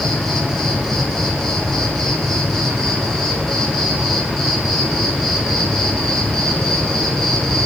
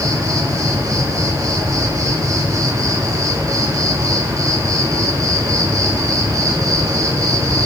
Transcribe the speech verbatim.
(no speech)